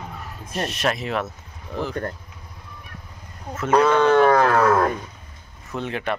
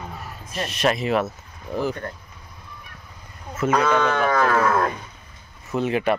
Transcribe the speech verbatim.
Sahiwal ফুল getup ফুল getup